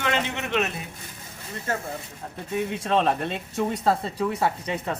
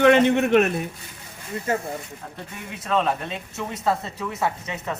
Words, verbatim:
वेळा निघून कळले विचार आता ते विचारावं लागेल एक चोवीस तास चोवीस अठ्ठेचाळीस तास